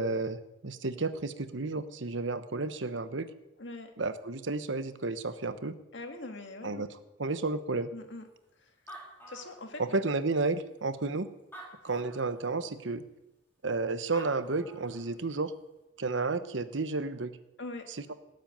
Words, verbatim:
Heu, c'était le cas presque tous les jours. Si j'avais un problème, si j'avais un bug, Ouais. bah, faut juste aller sur Reddit, quoi et surfer un peu. Ah oui, non mais ouais. On va tomber sur le problème. Mmh mh. De toute façon, en fait En fait, on avait une règle entre nous, quand on était en alternance, c'est que, heu, si on a un bug, on se disait toujours qu'il y en a un qui a déjà eu le bug. Ouais. C'est